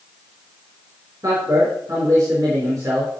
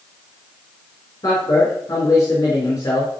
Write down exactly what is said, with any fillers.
Cuthbert humbly submitting himself